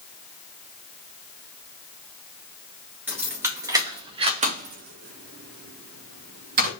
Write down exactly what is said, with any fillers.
(no speech)